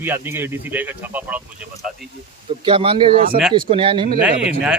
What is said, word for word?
आदमी के एडीसी लेकर छापा पड़ा, मुझे बता दीजिए। तो क्या मान लिया जाए सर कि इसको न्याय नहीं मिलेगा? नहीं, न्याय